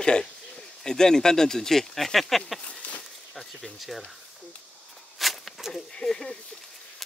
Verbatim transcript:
OK， 哎，这样你判断准确。要去扁切了。